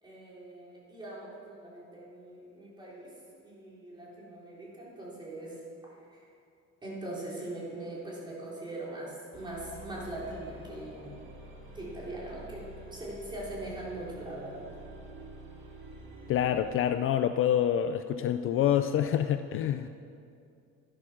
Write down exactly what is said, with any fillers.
eh, y amo profundamente mi, mi país y Latinoamérica, entonces, entonces sí me, me, pues me considero más, más, más latina que, que italiana, que se, se asemejan mucho, la verdad. Claro, claro, no, lo puedo escuchar en tu voz.